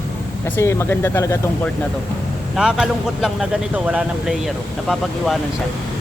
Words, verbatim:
Kasi maganda talaga tong court na to. Nakakalungkot lang na ganito, wala ng player, oh. Napapag-iwanan siya.